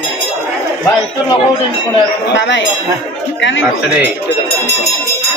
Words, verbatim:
బాబాయ్ కానీ